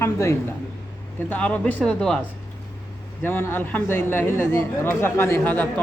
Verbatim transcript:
আলহামদুলিল্লাহ, কিন্তু আরও বেশি দোয়া আছে, যেমন আলহামদুলিল্লাহ ইল্লাযী রাযাকানি হাযা